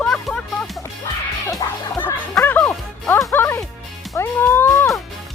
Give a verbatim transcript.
อ้าวโอ้ยโอ้ยงู